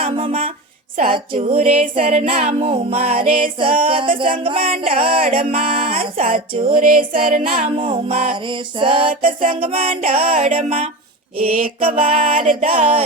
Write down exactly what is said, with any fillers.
ધામમાં સાચું રે સરનામું મારે સત્સંગ મંડળમાં સાચું રે સરનામું મારે સત્સંગ મંડળમાં એક વાર દર